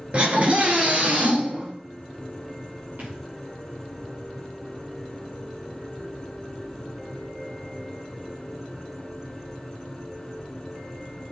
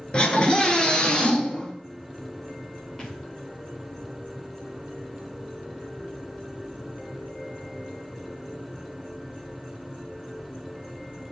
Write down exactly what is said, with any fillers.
(no speech)